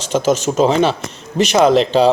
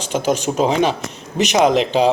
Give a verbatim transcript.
গাছটা তো আর ছোটো হয় না, বিশাল একটা